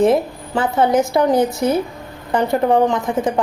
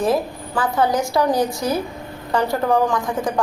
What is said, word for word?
দিয়ে মাথার লেজটাও নিয়েছি, কারণ ছোটো বাবা মাথা খেতে